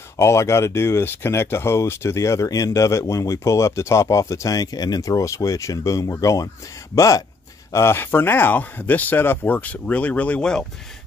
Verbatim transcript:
All I got to do is connect a hose to the other end of it when we pull up the top off the tank, and then throw a switch, and boom, we're going. But uh, for now, this setup works really, really well.